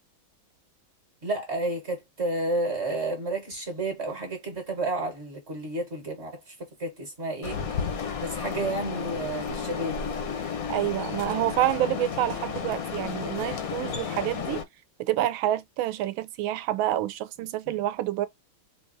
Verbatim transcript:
لا، هي كانت آه، مراكز شباب او حاجه كده تبع الكليات والجامعات، مش فاكره كانت اسمها ايه، بس حاجه يعني آه، للشباب. ايوه، ما هو فعلا ده اللي بيطلع لحد دلوقتي، يعني النايل كروز والحاجات دي بتبقى رحلات شركات سياحة بقى، والشخص مسافر لوحده